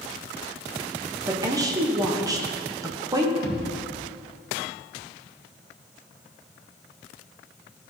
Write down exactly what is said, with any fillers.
But as she watched, a quake